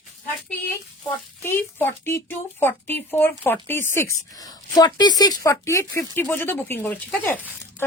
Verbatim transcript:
thirty-eight, forty, forty-two, forty-four, forty-six, forty-six, forty-eight, fifty পর্যন্ত booking করবে, ঠিক আছে?